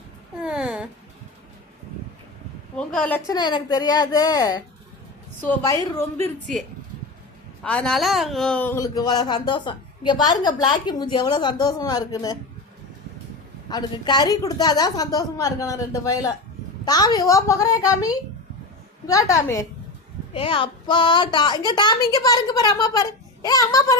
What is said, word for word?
உங்கள் லட்சணம் எனக்கு தெரியாது. ஸோ வயிறு ரொம்பிருச்சு, அதனால் உங்களுக்கு சந்தோஷம். இங்கே பாருங்கள் பிளாக்கி மூஞ்சி எவ்வளோ சந்தோஷமாக இருக்குன்னு. அவனுக்கு கறி கொடுத்தாதான் சந்தோஷமாக இருக்கணும். ரெண்டு பையில டாமி ஓ போகிறே காமி இங்கே டாமி. ஏ அப்பா டா இங்கே டாமி இங்கே பாருங்க பாரு அம்மா பாரு. ஏ அம்மா பாரு.